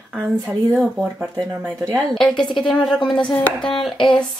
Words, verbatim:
han salido por parte de Norma Editorial. El que sí que tiene una recomendación en el canal es